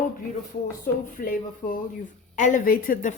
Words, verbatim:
So beautiful, so flavorful. You've elevated the